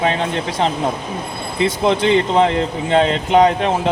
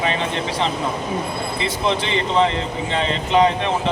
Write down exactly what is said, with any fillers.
పైన అని చెప్పేసి అంటున్నారు. తీసుకోవచ్చు ఇట్లా ఇంకా ఎట్లా అయితే ఉండదు.